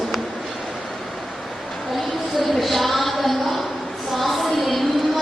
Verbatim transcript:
ప్రశాంతంగా శ్వాస